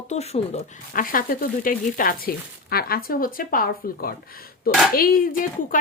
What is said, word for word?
কত সুন্দর, আর সাথে তো দুইটা গিফট আছে, আর আছে হচ্ছে পাওয়ারফুল কর্ড। তো এই যে কুকার